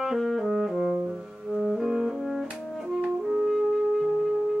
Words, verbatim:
(no speech)